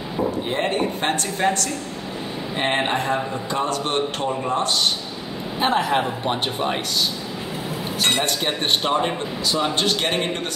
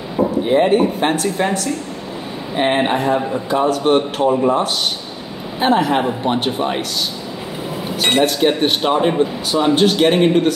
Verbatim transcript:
Yeah, dude, fancy, fancy. And I have a Carlsberg tall glass, and I have a bunch of ice. So let's get this started with. So I'm just getting into this